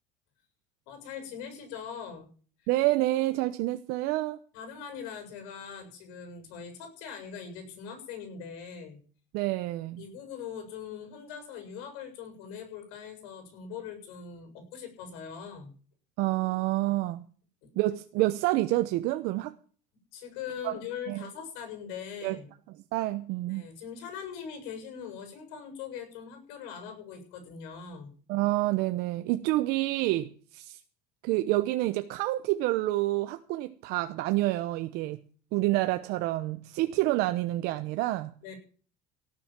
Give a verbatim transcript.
어, 잘 지내시죠? 네네, 잘 지냈어요? 다름 아니라 제가 지금 저희 첫째 아이가 이제 중학생인데 네. 미국으로 좀 혼자서 유학을 좀 보내볼까 해서 정보를 좀 얻고 싶어서요. 아, 몇, 몇 살이죠, 지금? 그럼 학, 지금 네, 열다섯 살인데 열다섯 살? 음. 네, 지금 샤나님이 계시는 워싱턴 쪽에 좀 학교를 알아보고 있거든요. 아, 네네. 이쪽이, 그, 여기는 이제 카운티별로 학군이 다 나뉘어요. 이게 우리나라처럼 시티로 나뉘는 게 아니라, 네.